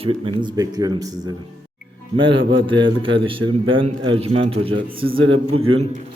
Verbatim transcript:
etmenizi bekliyorum sizleri. Merhaba değerli kardeşlerim, ben Ercüment Hoca. Sizlere bugün